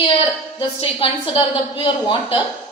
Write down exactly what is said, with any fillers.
Here, just consider the pure water.